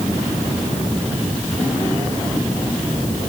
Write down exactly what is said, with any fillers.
(no speech)